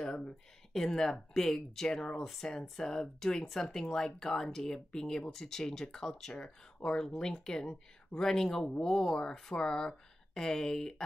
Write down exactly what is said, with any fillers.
um, in the big general sense of doing something like Gandhi, of being able to change a culture, or Lincoln running a war for a